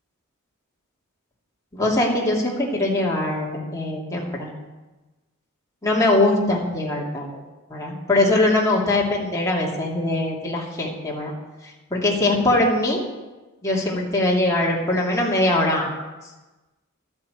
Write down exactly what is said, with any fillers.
Vos sabés que yo siempre quiero llegar eh, temprano. No me gusta llegar tarde, ¿verdad? Por eso no me gusta depender a veces de, de la gente, ¿verdad? Porque si es por mí, yo siempre te voy a llegar por lo menos media hora antes.